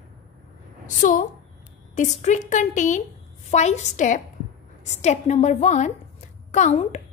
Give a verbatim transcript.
So this trick contains five steps. Step number one, count